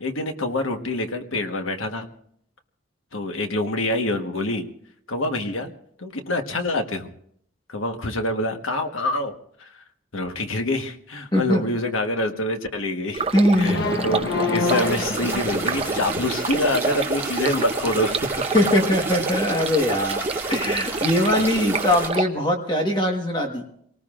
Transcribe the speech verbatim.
एक दिन एक कौवा रोटी लेकर पेड़ पर बैठा था। तो एक लोमड़ी आई और बोली, कौवा भैया, तुम कितना अच्छा गाते हो। कौवा खुश होकर बोला, काव काव। रोटी गिर गई और लोमड़ी उसे खाकर रास्ते में चली गई। तो इससे हमें सीख मिलती है कि चापलूसी अगर अपनी चीजें मत खोलो। अरे यार, ये वाली तो आपने बहुत प्यारी कहानी सुना दी।